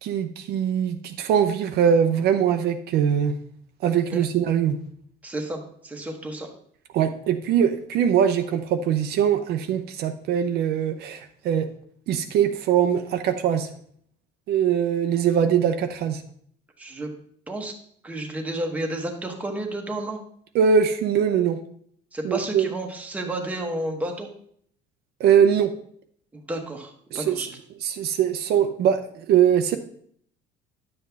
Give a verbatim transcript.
qui, qui, qui te font vivre euh, vraiment avec, euh, avec le Mm. scénario. C'est ça, c'est surtout ça. Ouais. Et puis, puis moi, j'ai comme proposition un film qui s'appelle euh, euh, Escape from Alcatraz, euh, Les évadés d'Alcatraz. Je pense que je l'ai déjà vu. Il y a des acteurs connus dedans, non? Euh, je- non, non, non. C'est pas Non, ceux qui euh, vont s'évader en bateau? euh, non. D'accord, C'est, d'accord. c'est, c'est- sont- bah, euh, c'est